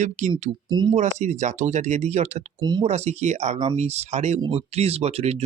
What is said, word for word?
কিন্তু কুম্ভ রাশির জাতক জাতিকার দিকে, অর্থাৎ কুম্ভ রাশিকে আগামী সাড়ে উনত্রিশ বছরের